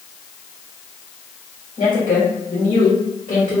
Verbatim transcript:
Netteke, benieuwd, kent